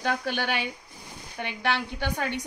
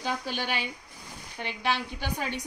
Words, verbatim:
Colour आहे. तर एकदा अंकिता साडी